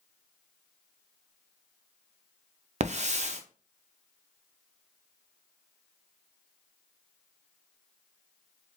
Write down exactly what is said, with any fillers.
(no speech)